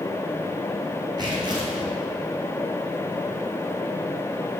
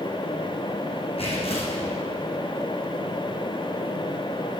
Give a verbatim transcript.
(no speech)